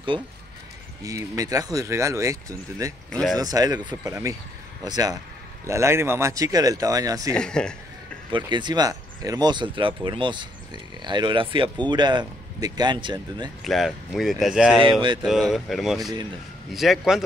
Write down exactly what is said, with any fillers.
y me trajo de regalo esto, ¿entendés? No, claro. No sabés lo que fue para mí. O sea, la lágrima más chica era el tamaño así. Porque encima, hermoso el trapo, hermoso. Aerografía pura de cancha, ¿entendés? Claro, muy detallado, sí, muy detallado, todo hermoso. Muy lindo. ¿Y ya cuánto